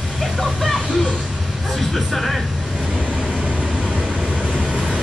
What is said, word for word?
Qu'est-ce qu'on fait? Si je le savais!